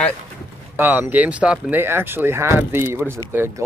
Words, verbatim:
at um, GameStop, and they actually have the, what is it, the